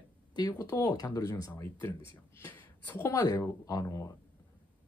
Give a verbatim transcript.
っていうことをキャンドル・ジュンさんは言ってるんですよ。そこまであの